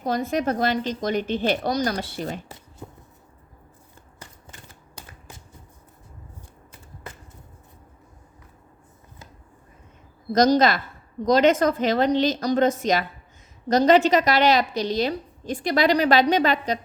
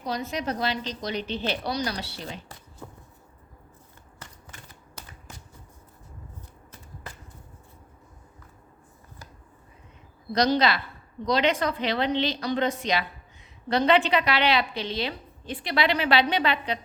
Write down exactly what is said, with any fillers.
कौन से भगवान की क्वालिटी है? ओम नमः शिवाय। Ganga, goddess of heavenly ambrosia. Ganga ji का कार्ड है आपके लिए, इसके बारे में बाद में बात करते